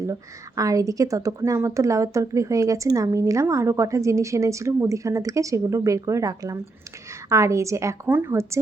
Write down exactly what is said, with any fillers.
আর এদিকে ততক্ষণে আমার তো লাউয়ের তরকারি হয়ে গেছে, নামিয়ে নিলাম। আরও কটা জিনিস এনেছিল মুদিখানা থেকে, সেগুলো বের করে রাখলাম। আর এই যে এখন হচ্ছে